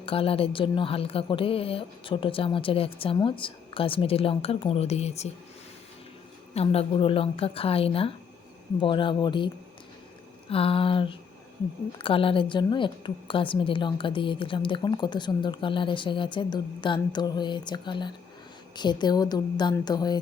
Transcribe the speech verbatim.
কালারের জন্য হালকা করে ছোট চামচের এক চামচ কাশ্মীরি লঙ্কার গুঁড়ো দিয়েছি। আমরা গুঁড়ো লঙ্কা খাই না বরাবরই, আর কালারের জন্য একটু কাশ্মীরি লঙ্কা দিয়ে দিলাম। দেখুন কত সুন্দর কালার এসে গেছে, দুর্দান্ত হয়েছে কালার, খেতেও দুর্দান্ত হয়েছে।